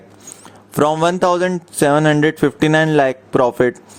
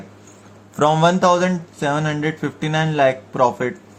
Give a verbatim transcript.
From one thousand seven hundred fifty-nine lakh profit,